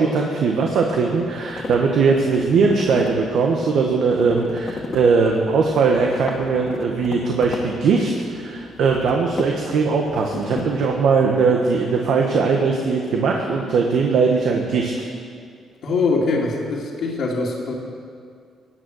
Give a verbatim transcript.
jeden Tag viel Wasser trinken, damit du jetzt nicht Nierensteine bekommst oder so eine ähm, äh, Ausfallerkrankungen wie zum Beispiel Gicht, äh, da musst du extrem aufpassen. Ich habe nämlich auch mal eine, die, eine falsche Eiweißdiät gemacht und seitdem leide ich an Gicht. Oh, okay, was ist Gicht? Also was, was